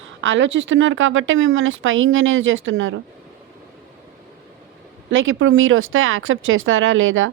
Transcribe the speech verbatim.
ఆలోచిస్తున్నారు కాబట్టి మిమ్మల్ని స్పైయింగ్ అనేది చేస్తున్నారు. లైక్ ఇప్పుడు మీరు వస్తే యాక్సెప్ట్ చేస్తారా లేదా?